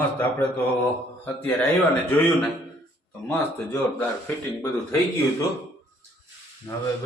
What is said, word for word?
મસ્ત આપણે તો અત્યારે આવ્યા ને જોયું ને તો મસ્ત જોરદાર ફિટિંગ બધું થઈ ગયું હતું. હવે